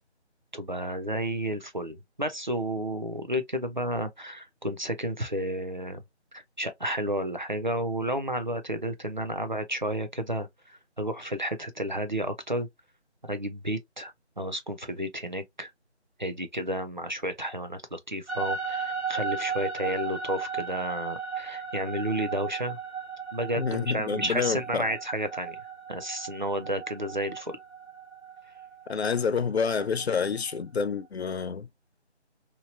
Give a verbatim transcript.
تبقى زي الفل. بس وغير كده بقى كنت ساكن في شقة حلوة ولا حاجة، ولو مع الوقت قدرت إن أنا أبعد شوية كده، أروح في الحتت الهادية أكتر، أجيب بيت أو أسكن في بيت هناك هادي كده مع شوية حيوانات لطيفة، وأخلف شوية عيال لطاف كده يعملولي دوشة. بجد مش ع- مش ربنا حاسس إن أنا يوفقك. عايز حاجة تانية، حاسس إن هو ده كده زي الفل. انا عايز اروح بقى يا باشا اعيش قدام